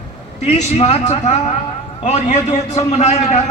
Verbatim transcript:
तीस मार्च था और ये जो उत्सव मनाया गया